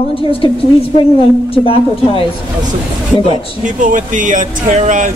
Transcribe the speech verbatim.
Volunteers could please bring the tobacco ties. Awesome. People, people with the uh, Terra